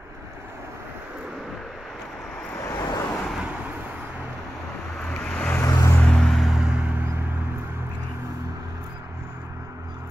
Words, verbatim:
(no speech)